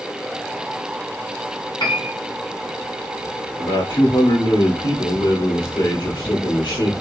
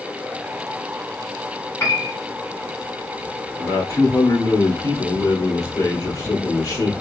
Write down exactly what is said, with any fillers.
Uh, a few hundred million people live in a stage of simple machine.